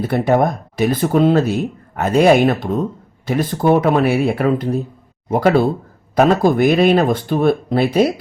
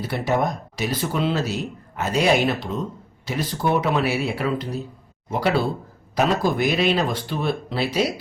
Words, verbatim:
ఎందుకంటావా? తెలుసుకున్నది అదే అయినప్పుడు తెలుసుకోవటం అనేది ఎక్కడ ఉంటుంది? ఒకడు తనకు వేరైన వస్తువునైతే